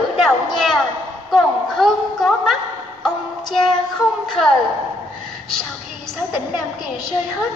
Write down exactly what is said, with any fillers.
đạo nhà còn hơn có mắt ông cha không thờ. Sau khi sáu tỉnh Nam Kỳ rơi hết